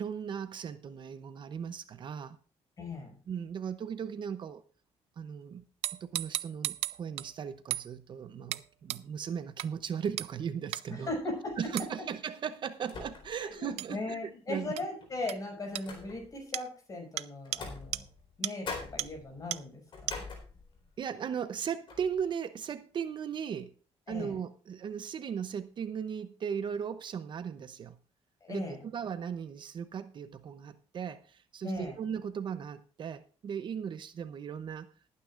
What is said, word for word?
ろんなアクセントの英語がありますから、ええ。うん、だから時々なんか、あの、男の人の声にしたりとかすると、まあ、娘が気持ち悪いとか言うんですけど。ね、え、それってなんかそのブリティッシュアクセントの、あの、ねとか言えばなるんですか？いや、あの、セッティングでセッティングに、あええ。の、あの、Siri のセッティングに行って色々オプションがあるんですよ。えで、言え。葉は何にするかっていうとこがあって、そしていろええ。んな言葉があって、で、イングリッシュでもいろんな